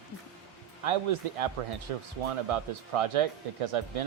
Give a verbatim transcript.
I was the apprehensive one about this project because I've been